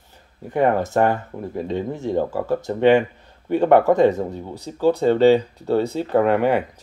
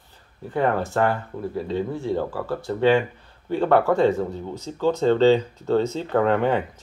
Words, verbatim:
Những khách hàng ở xa không điều kiện đến với di động cao cấp chấm vn. Quý vị các bạn có thể dùng dịch vụ ship code xê ô đê, chúng tôi ship camera máy ảnh